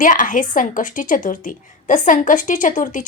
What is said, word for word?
त्या आहे संकष्टी चतुर्थी. तर संकष्टी चतुर्थीच्या